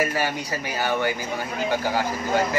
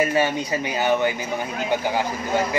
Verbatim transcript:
Na minsan may away, may mga hindi pagkakasunduan.